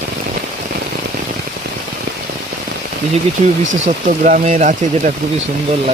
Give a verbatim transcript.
কিছু কিছু বিশেষত্ব গ্রামের আছে যেটা খুবই সুন্দর লাগে।